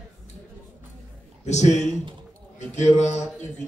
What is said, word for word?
Monsieur Mikera, invité.